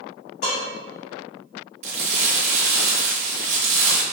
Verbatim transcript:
(no speech)